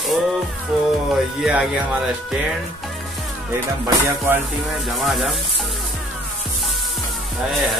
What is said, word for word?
ओफो, ये आ गया हमारा स्टैंड एकदम बढ़िया क्वालिटी में, झमाझम है।